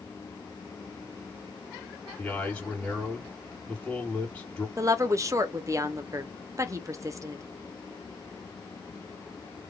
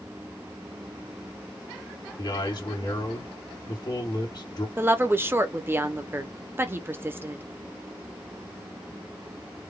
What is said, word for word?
The eyes were narrowed, the full lips drawn. The lover was short with the onlooker, but he persisted.